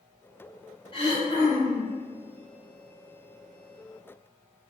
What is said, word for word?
(no speech)